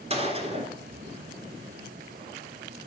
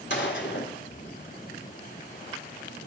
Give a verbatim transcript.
(no speech)